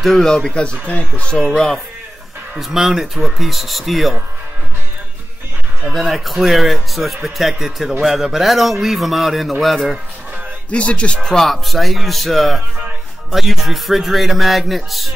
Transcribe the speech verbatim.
do though, because the tank is so rough, is mount it to a piece of steel. And then I clear it so it's protected to the weather. But I don't leave them out in the weather. These are just props. I use uh, I use refrigerator magnets.